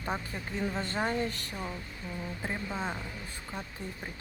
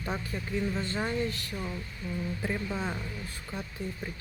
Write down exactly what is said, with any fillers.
так як він вважає, що треба шукати